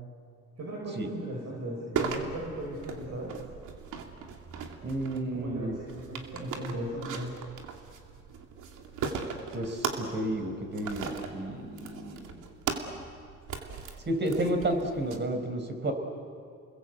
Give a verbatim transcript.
Che otra cosa sí. interesante decir, pues, ¿qué te digo? ¿Qué te digo? Es que tengo tantos que no, no sé cuál.